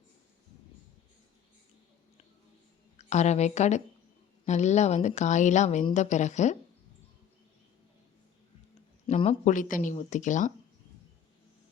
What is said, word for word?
அரை வேக்காடு நல்லா வந்து காயெலாம் வெந்த பிறகு நம்ம புளி தண்ணி ஊற்றிக்கலாம்.